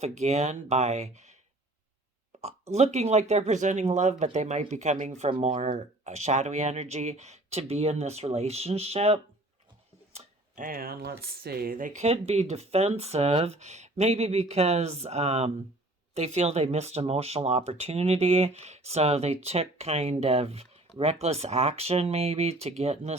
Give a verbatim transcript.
again by looking like they're presenting love, but they might be coming from more uh, shadowy energy to be in this relationship. And let's see, they could be defensive, maybe because um, they feel they missed emotional opportunity. So they took kind of reckless action maybe to get in this